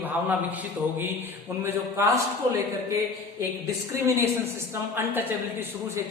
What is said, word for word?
भावना विकसित होगी, उनमें जो कास्ट को लेकर के एक डिस्क्रिमिनेशन सिस्टम, अनटचेबिलिटी शुरू से